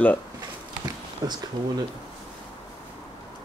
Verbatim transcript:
Look. That's cool, isn't it?